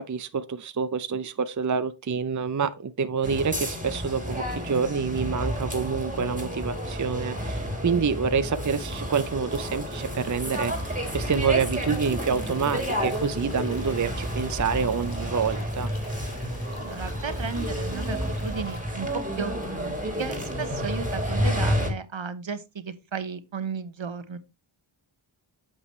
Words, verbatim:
Capisco tu sto questo discorso della routine, ma devo dire che spesso dopo pochi giorni mi manca comunque la motivazione. Quindi vorrei sapere se c'è qualche modo semplice per rendere queste nuove abitudini più automatiche, così da non doverci pensare ogni volta. Allora, per rendere le nuove abitudini un po' più automatiche, spesso aiuta a collegarle a gesti che fai ogni giorno.